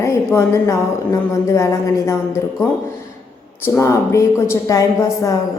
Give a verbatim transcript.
இப்போ வந்து நான் நம்ம வந்து வேளாங்கண்ணி தான் வந்திருக்கோம். சும்மா அப்படியே கொஞ்சம் டைம் பாஸ் ஆகும்